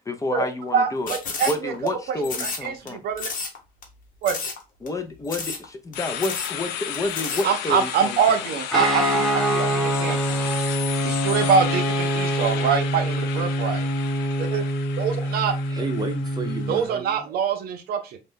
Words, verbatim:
before how you want to do it. What did what story comes from? What? What? What did? Dog, what? What? What did? What story? I'm, I'm, I'm arguing. The story about Jacob and Esau, right? Fighting for the birthright. Those are not. They waiting for you. Those are not laws and instruction.